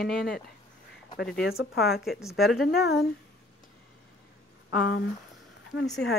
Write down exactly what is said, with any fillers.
in it, but it is a pocket. It's better than none. Um, let me see how